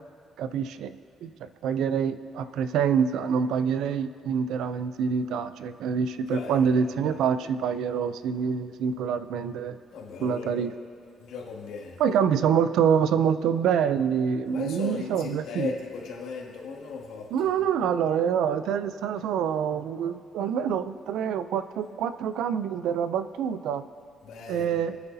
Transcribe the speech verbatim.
capisci? Cioè, pagherei a presenza, non pagherei l'intera mensilità, cioè, capisci? Per quante lezioni faccio pagherò si- singolarmente Vabbè, una già, tariffa. già conviene. Poi i campi sono molto, sono molto belli, Ma è solo mi in sono divertito. sintetico, cemento, come l'hanno fatto? No, no, allora, no, te- sta- sono almeno tre o quattro, quattro cambi in terra battuta. Bello. E